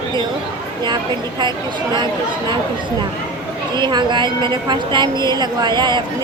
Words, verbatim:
यहाँ पे लिखा है कृष्णा कृष्णा कृष्णा। जी हाँ गाइस, मैंने फर्स्ट टाइम ये लगवाया है अपने